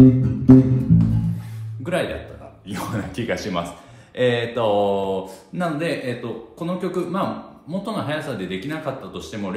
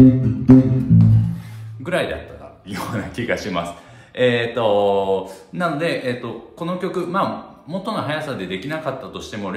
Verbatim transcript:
ぐらいだったような気がします。えっと、なので、えっと、この曲、まあ、元の速さでできなかったとしても、